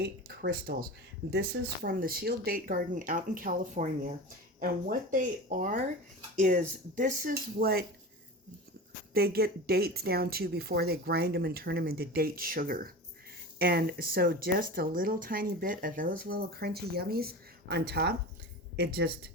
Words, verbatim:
crystals. This is from the Shield Date Garden out in California, and what they are is this is what they get dates down to before they grind them and turn them into date sugar. And so just a little tiny bit of those little crunchy yummies on top, it just